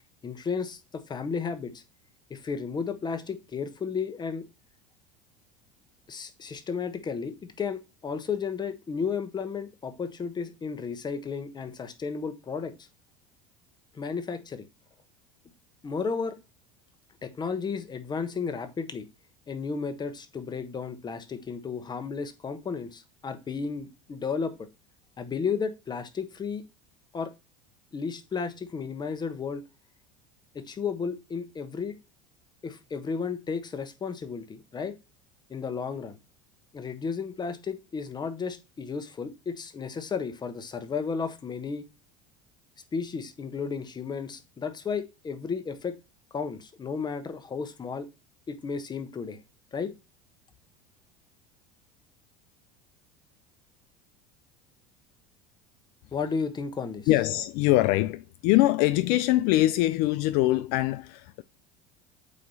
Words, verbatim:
influence the family habits. If we remove the plastic carefully and s- systematically, it can also generate new employment opportunities in recycling and sustainable products manufacturing. Moreover, technology is advancing rapidly, and new methods to break down plastic into harmless components are being developed. I believe that plastic free or least plastic minimized world achievable in every if everyone takes responsibility, right? In the long run. Reducing plastic is not just useful, it's necessary for the survival of many species including humans. That's why every effect counts no matter how small it may seem today, right? What do you think on this? Yes, you are right. You know, education plays a huge role, and